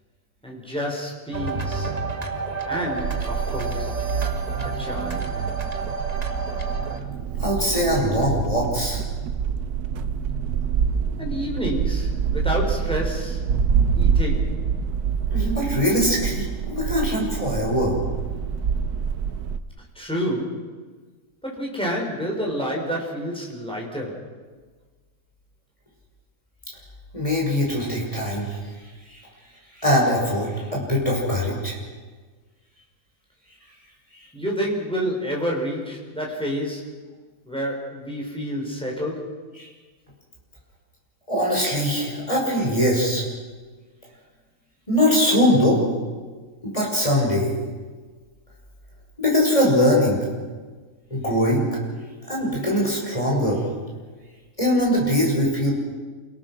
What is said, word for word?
and just peace, and of course, a child. I would say on long walks. And evenings, without stress, eating. But realistically, we can't run forever. True, but we can build a life that feels lighter. Maybe it will take time and effort, a bit of courage. You think we'll ever reach that phase where we feel settled? Honestly, I feel yes. Not soon though, but someday. Because we are learning, growing, and becoming stronger, even on the days we feel